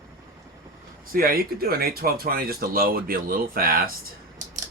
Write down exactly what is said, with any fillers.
So yeah, you could do an eight twelve twenty, just a low would be a little fast.